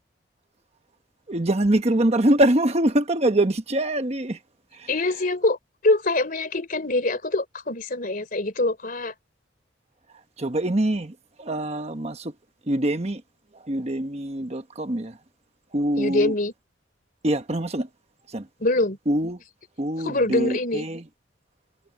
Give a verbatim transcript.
Jangan mikir bentar-bentar mulu, entar nggak jadi-jadi. Iya sih aku, aduh kayak meyakinkan diri aku tuh, aku bisa nggak ya kayak gitu loh Kak. Coba ini uh, masuk Udemy, udemy dot com ya. U Udemy. Iya, pernah masuk nggak? San. Belum. U U Aku baru D denger ini. E